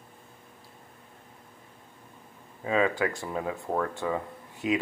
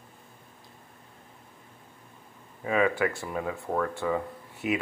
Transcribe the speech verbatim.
Yeah, it takes a minute for it to heat